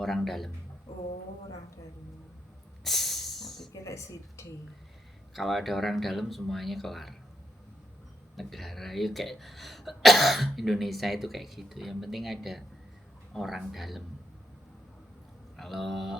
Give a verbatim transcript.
Orang dalam. Oh, orang dalam. Tapi kira sithik. Kalau ada orang dalam semuanya kelar. Negara itu kayak Indonesia itu kayak gitu. Yang penting ada orang dalam. Kalau